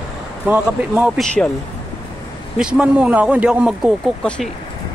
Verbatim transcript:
Mga, kapi, mga opisyal, misman muna ako, hindi ako magkukok kasi